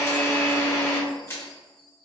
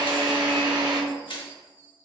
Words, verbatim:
(no speech)